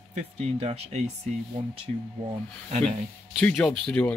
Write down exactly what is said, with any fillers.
fifteen A C one two one N A. Two jobs to do on